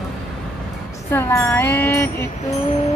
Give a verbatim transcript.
Selain itu